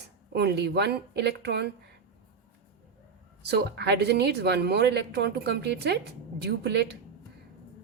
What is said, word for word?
only one electron. So hydrogen needs one more electron to complete its duplet.